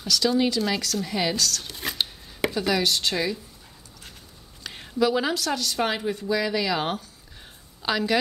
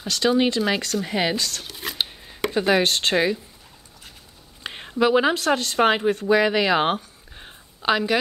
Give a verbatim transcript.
I still need to make some heads for those two. But when I'm satisfied with where they are, I'm going